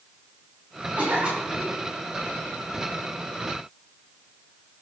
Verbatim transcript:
(no speech)